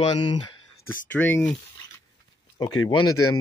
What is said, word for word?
one, the string. Okay, one of them